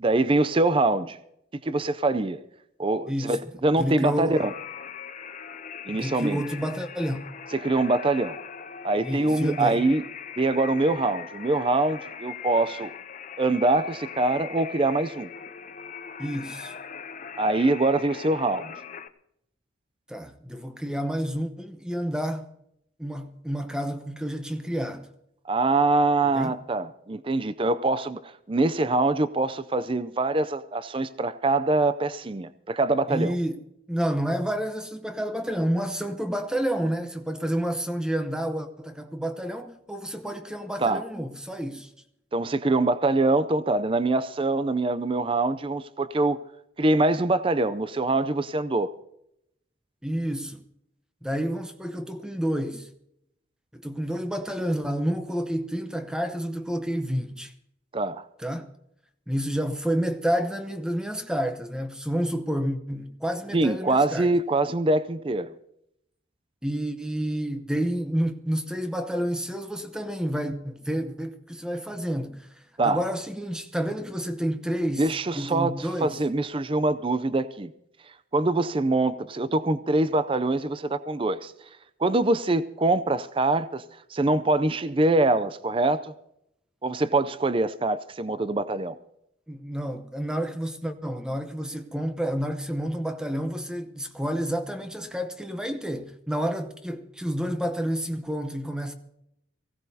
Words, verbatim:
Daí vem o seu round. O que, que você faria? Ou você vai, ainda não Ele tem criou... batalhão. Inicialmente. Outro batalhão. Você criou um batalhão. Aí, tem o, aí vem agora o meu round. O meu round, eu posso andar com esse cara ou criar mais um. Isso. Aí agora vem o seu round. Tá, eu vou criar mais um e andar uma, uma casa com que eu já tinha criado. Ah, okay? Tá. Entendi. Então eu posso, nesse round, eu posso fazer várias ações para cada pecinha, para cada batalhão. E, não, não é várias ações para cada batalhão, uma ação por batalhão, né? Você pode fazer uma ação de andar ou atacar por batalhão, ou você pode criar um batalhão tá. novo, só isso. Então você criou um batalhão, então tá, na minha ação, na minha, no meu round, vamos supor que eu criei mais um batalhão, no seu round você andou. Isso. Daí vamos supor que eu tô com dois. Eu tô com dois batalhões lá. Num eu coloquei trinta cartas, outro eu coloquei vinte. Tá. Tá? Nisso já foi metade da minha, das minhas cartas, né? Vamos supor, quase metade Sim, das quase, minhas cartas. Quase um deck inteiro. E, e daí, no, nos três batalhões seus, você também vai ver, ver o que você vai fazendo. Tá. Agora é o seguinte, tá vendo que você tem três? Deixa eu só fazer, me surgiu uma dúvida aqui. Quando você monta, eu tô com três batalhões e você tá com dois. Quando você compra as cartas, você não pode ver elas, correto? Ou você pode escolher as cartas que você monta do batalhão? Não, na hora que você não, na hora que você compra, na hora que você monta um batalhão, você escolhe exatamente as cartas que ele vai ter. Na hora que, que os dois batalhões se encontram e começam